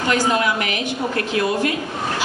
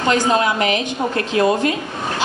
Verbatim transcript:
Pois não é a médica, o que que houve?